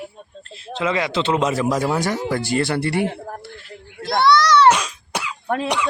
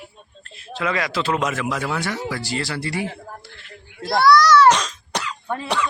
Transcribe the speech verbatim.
ચલો કે આજ તો થોડું બહાર જમવા જવાનું છે પછી જઈએ શાંતિથી.